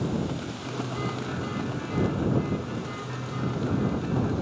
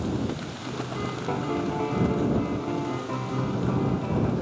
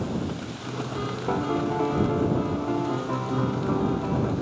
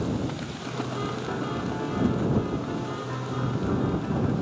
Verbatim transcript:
(no speech)